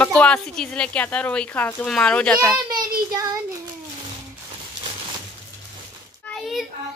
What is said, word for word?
बकवासी चीज लेके आता है और वही खा के बीमार हो जाता है। मेरी जान है।